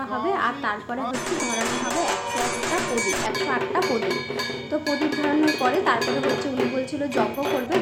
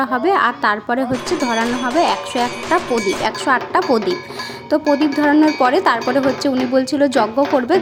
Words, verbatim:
হবে। আর তারপরে হচ্ছে ধরানো হবে একশো একটা প্রদীপ, একশো আটটা প্রদীপ। তো প্রদীপ ধরানোর পরে তারপরে হচ্ছে উনি বলছিল যজ্ঞ করবে।